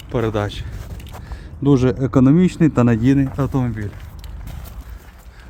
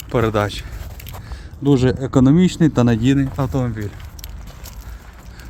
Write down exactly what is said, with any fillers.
передач. Дуже економічний та надійний автомобіль.